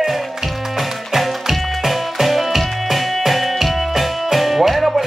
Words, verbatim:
Bueno, pues